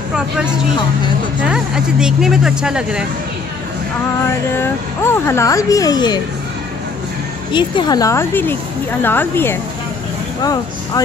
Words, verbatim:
Proper street है। अच्छा देखने में तो अच्छा लग रहा है। और ओ हलाल भी है ये ये इसके हलाल भी लिखी हलाल भी है। ओह और